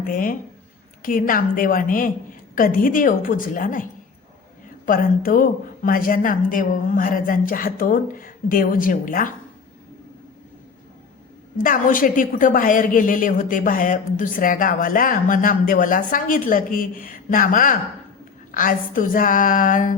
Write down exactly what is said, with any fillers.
की नामदेवाने कधी देव पूजला नाही, परंतु माझ्या नामदेव महाराजांच्या हातून देव जेवला. दामू शेट्टी कुठं बाहेर गेलेले होते, बाहेर दुसऱ्या गावाला. मग नामदेवाला सांगितलं की नामा आज तुझा